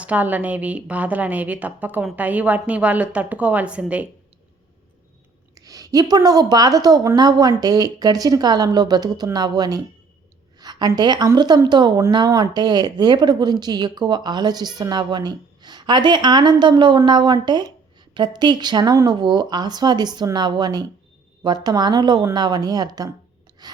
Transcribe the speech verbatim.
కష్టాలు అనేవి బాధలు అనేవి తప్పక ఉంటాయి. వాటిని వాళ్ళు తట్టుకోవాల్సిందే. ఇప్పుడు నువ్వు బాధతో ఉన్నావు అంటే గడిచిన కాలంలో బతుకుతున్నావు అని, అంటే అమృతంతో ఉన్నావు అంటే రేపటి గురించి ఎక్కువ ఆలోచిస్తున్నావు అని, అదే ఆనందంలో ఉన్నావు అంటే ప్రతి క్షణం నువ్వు ఆస్వాదిస్తున్నావు అని, వర్తమానంలో ఉన్నావని అర్థం.